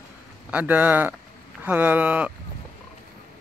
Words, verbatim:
ada hal